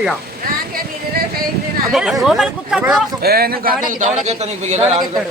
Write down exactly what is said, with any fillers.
Gopal Gutta